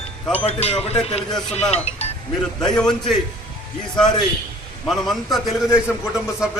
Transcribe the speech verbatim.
కాబట్టి నేను ఒకటే తెలియజేస్తున్నా, మీరు దయ ఉంచి ఈసారి మనమంతా తెలుగుదేశం కుటుంబ సభ్యులు